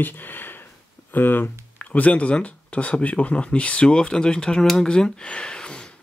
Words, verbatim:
Äh, aber sehr interessant. Das habe ich auch noch nicht so oft an solchen Taschenmessern gesehen.